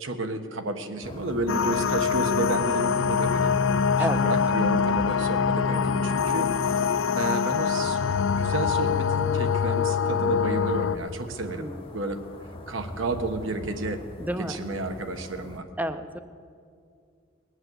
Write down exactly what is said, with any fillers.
Çok öyle kaba bir şey yaşamadım da böyle bir göz kaş göz beden dediğimde böyle Evet. farklı bir ortamda sohbet ederdim. Çünkü e, ben o s- güzel sohbetin kekremsi tadına bayılıyorum ya. Çok severim böyle kahkaha dolu bir gece Değil mi? geçirmeyi arkadaşlarımla. Evet.